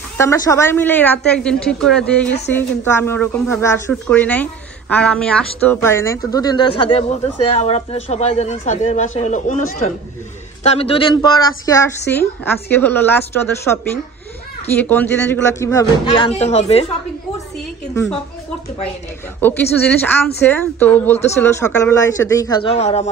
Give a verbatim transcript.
তো আমরা সবাই মিলে এই রাতে একদিন ঠিক করে দিয়ে গেছি, কিন্তু আমি ওরকম ভাবে আর শুট করি নাই, আর আমি আসতেও পারি নাই। তো দুদিন ধরে সাদিয়া বলতেছে আবার আপনারা সবাই জানেন সাদিয়ার বাসায় হলো অনুষ্ঠান, তো আমি দুদিন পর আজকে আসছি। আজকে হলো লাস্ট ওদের শপিং, কি কোন জিনিসগুলো কিভাবে কি আনতে হবে। ও কিছু জিনিস আনছে, তো বলতেছিল সকালবেলা এসে দেখা যাও। আর